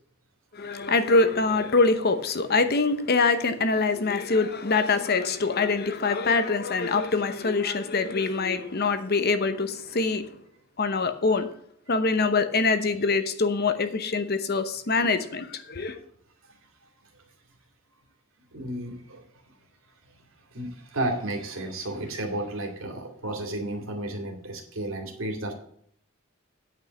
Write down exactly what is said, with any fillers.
I tru- uh, truly hope so. I think A I can analyze massive data sets to identify patterns and optimize solutions that we might not be able to see on our own, from renewable energy grids to more efficient resource management. That makes sense. So it's about like uh, processing information at a scale and speeds that